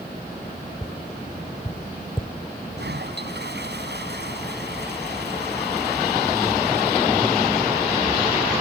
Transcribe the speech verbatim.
(no speech)